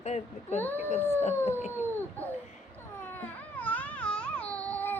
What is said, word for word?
కొరికి